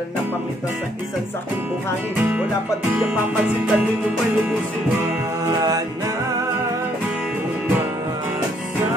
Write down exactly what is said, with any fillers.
Napamita sa isang sakong buhangin, wala pa di ang mapansin, kanino ba lubusuan na